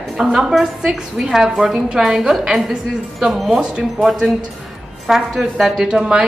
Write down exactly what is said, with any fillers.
On number six, we have working triangle, and this is the most important factor that determines